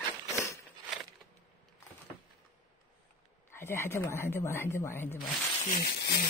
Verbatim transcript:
还在还在玩，还在玩，还在玩，还在玩，是是。